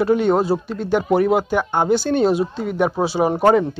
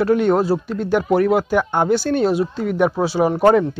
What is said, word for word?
অ্যারিস্টটলীয় যুক্তিবিদ্যার পরিবর্তে আবেসিনীয় যুক্তিবিদ্যার প্রচলন করেন।